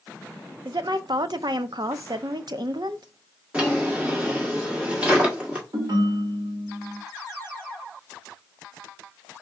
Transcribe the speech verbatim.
Is it my fault if I am called suddenly to England?